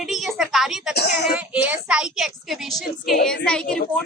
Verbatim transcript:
ये सरकारी तथ्य है। एएसआई के एक्सकेवेशंस के, एएसआई की रिपोर्ट